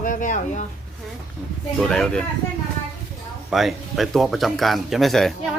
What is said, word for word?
แววๆย่อตัวไหนเอาดิไปไปตัวประจำการจะไม่ใส่